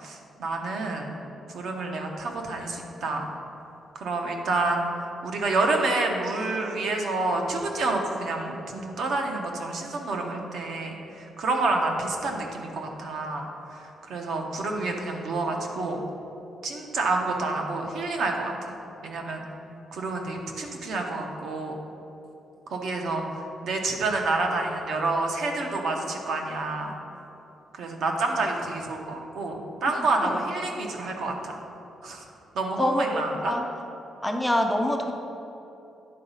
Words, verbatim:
나는 구름을 내가 타고 다닐 수 있다. 그럼 일단 우리가 여름에 물 위에서 튜브 띄워놓고 그냥 둥둥 떠다니는 것처럼 신선놀이 할 때 그런 거랑 난 비슷한 느낌인 것 같아. 그래서 구름 위에 그냥 누워가지고 진짜 아무것도 안 하고 힐링할 것 같아. 왜냐면 구름은 되게 푹신푹신할 것 같고 거기에서 내 주변을 날아다니는 여러 새들도 마주칠 거 아니야. 그래서 낮잠 자기도 되게 좋을 것 같고 딴 거 안 하고 힐링 위주로 할 것 같아. 너무 허무해 말한가? 아니야, 너무 도...